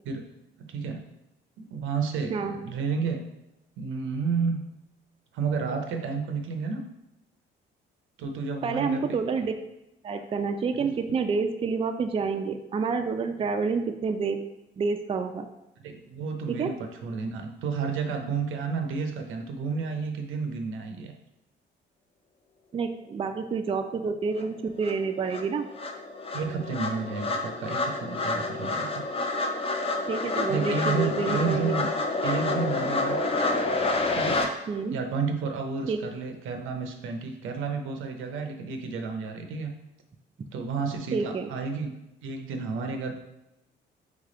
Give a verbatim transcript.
फिर ठीक है, वहाँ से हाँ रहेंगे। हम्म, हम अगर रात के टाइम को निकलेंगे ना, तो तू जब पहले हमारे घर हमको पे। टोटल डे डिसाइड करना चाहिए कि हम कितने डेज के लिए वहां पे जाएंगे, हमारा टोटल ट्रैवलिंग कितने डे डेज का होगा। अरे वो तो ठीक मेरे है। ऊपर छोड़ देना, तो हर जगह घूम के आना, डेज का क्या, तो घूमने आई है कि दिन गिनने आई है। नहीं, बाकी कोई जॉब पे तो तेरे दिन छुट्टी लेनी पड़ेगी ना। एक हफ्ते में हो जाएगा पक्का, एक हफ्ते में सारा कुछ हो जाएगा। ठीक है, चलो देख एक एक दिन, रोज देनी एक दिन, पड़ेगी। एक दिन लगेगा। हम्म। या ट्वेंटी फोर आवर्स ठीक। कर ले केरला में स्पेंड, ठीक, केरला में बहुत सारी जगह है लेकिन एक ही जगह हम जा रहे हैं, ठीक है। तो वहाँ से सीधा ठीक है। आएगी, एक दिन हमारे घर,